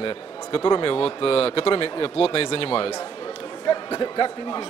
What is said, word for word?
с которыми, вот, которыми плотно и занимаюсь. Как, как ты видишь